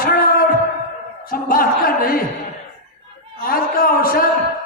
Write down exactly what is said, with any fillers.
और संभाल कर नहीं। आज का अवसर